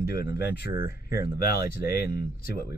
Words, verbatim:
do an adventure here in the valley today and see what we